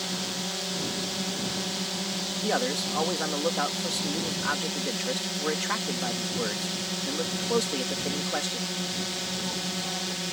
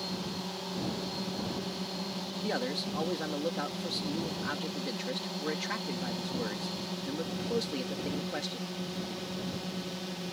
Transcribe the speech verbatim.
The others, always on the lookout for some new object of interest, were attracted by these words, and looked closely at the thing in question.